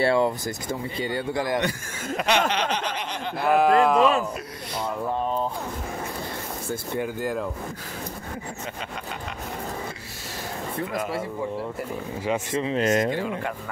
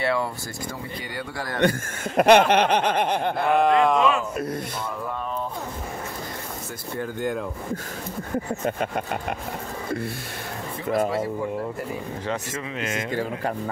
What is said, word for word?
É, ó, vocês que estão me querendo, galera. Não! Olha lá, ó. Vocês perderam. Filma as coisas importantes ali. Já filmei. Se inscreva no canal.